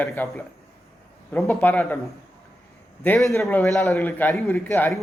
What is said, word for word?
இருக்காப்புல. ரொம்ப பாராட்டணும். தேவேந்திர குல வேளாளர்களுக்கு அறிவு இருக்குது. அறிவு